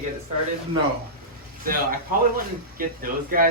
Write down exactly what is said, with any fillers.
Get it started? No. So I probably wouldn't get those guys.